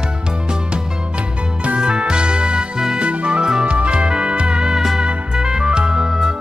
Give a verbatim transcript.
(no speech)